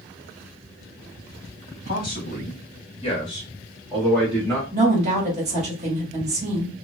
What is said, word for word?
Possibly, yes, although I did not... No one doubted that such a thing had been seen.